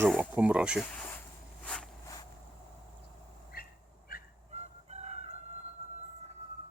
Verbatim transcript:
żyło po mrozie.